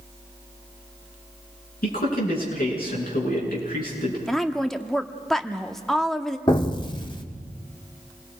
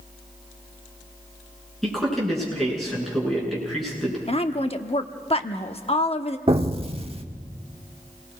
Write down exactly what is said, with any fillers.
He quickened his pace until we had decreased the... And I'm going to work buttonholes all over the...